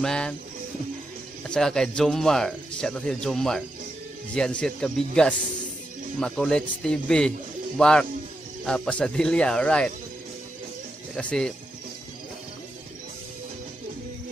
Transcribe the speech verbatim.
man. At saka kay Jomar, shout out to Jomar. Janset Kabigas, Makulets T V, Mark uh, Pasadilla, alright. Kasi